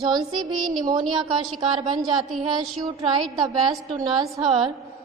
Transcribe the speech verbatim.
Johnsy भी pneumonia का शिकार बन जाती है। She tried the best to nurse her